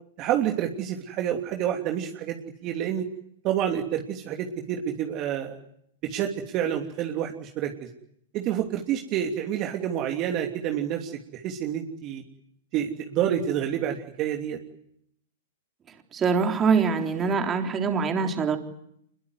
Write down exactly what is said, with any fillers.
تحاولي تركّزي في الحاجة وحاجة واحدة مش في حاجات كتير، لإن طبعًا التركيز في حاجات كتير بتبقى بتشتِّت فعلًا وبتخلّي الواحد مش مركّز. أنتِ ما فكّرتيش ت تعملي حاجة معيّنة كده من نَفْسِك بحيث إن أنتِ ت تقدري تتغلّبي على الحكاية ديّة؟ بصراحة يعني إن أنا أعمل حاجة معيّنة عشان